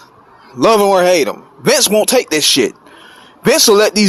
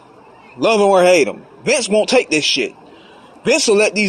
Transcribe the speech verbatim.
Love him or hate him, Vince won't take this shit. Vince will let these